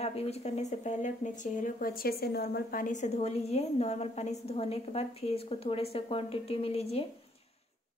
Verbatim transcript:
आप यूज करने से पहले अपने चेहरे को अच्छे से नॉर्मल पानी से धो लीजिए। नॉर्मल पानी से धोने के बाद फिर इसको थोड़े से क्वांटिटी में लीजिए